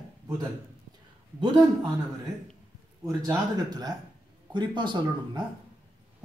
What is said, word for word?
புதன். புதன் ஆனவர் ஒரு ஜாதகத்தில் குறிப்பாக சொல்லணும்னா